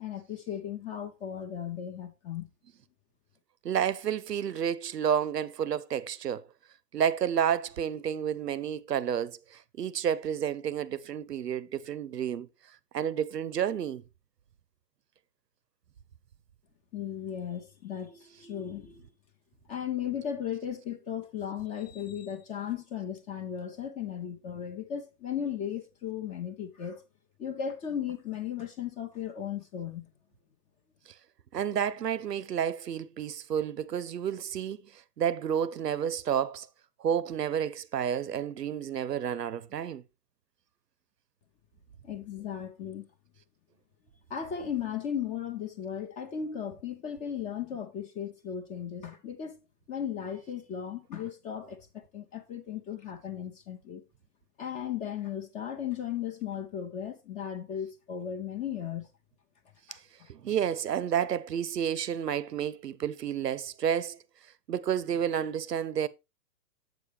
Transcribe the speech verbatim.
and appreciating how far uh, they have come. Life will feel rich, long, and full of texture, like a large painting with many colors, each representing a different period, different dream, and a different journey. Yes, that's true. And maybe the greatest gift of long life will be the chance to understand yourself in a deeper way. Because when you live through many decades, you get to meet many versions of your own soul. And that might make life feel peaceful because you will see that growth never stops, hope never expires, and dreams never run out of time. Exactly. As I imagine more of this world, I think uh, people will learn to appreciate slow changes because when life is long, you stop expecting everything to happen instantly. And then you start enjoying the small progress that builds over many years. Yes, and that appreciation might make people feel less stressed because they will understand their